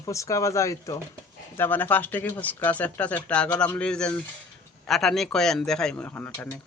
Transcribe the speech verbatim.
ফুচকা ভাজা হইতো যা মানে ফার্স্টে কি ফুচকা চেপটা চেপটা আগর আমলির যেন আটানি কয়েন দেখাই মই এখন আটানি